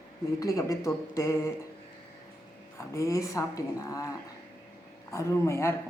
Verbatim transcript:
இந்த இட்லிக்கு அப்படியே தொட்டு அப்படியே சாப்பிட்டிங்கன்னா அருமையாக இருக்கும்.